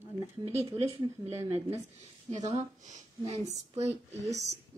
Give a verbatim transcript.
ما حمليت ولاش نحملها مع دماس نضغط مع نسبوي يس